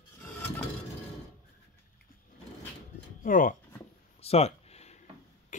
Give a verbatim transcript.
All right, so